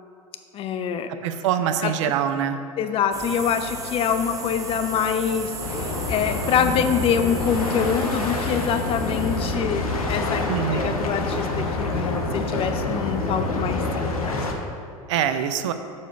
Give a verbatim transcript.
A Eh, performance em a geral, né. exato, e eu acho que é uma coisa mais, eh, pra vender um conteúdo do que exatamente essa entrega do artista que se ele tivesse num palco mais simples. É, isso